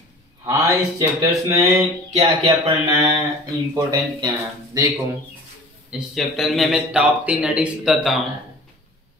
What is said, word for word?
हाँ, इस चैप्टर्स में क्या क्या पढ़ना है, इम्पोर्टेंट क्या है। देखो, इस चैप्टर में मैं टॉप तीन हेडिंग्स बताता हूँ।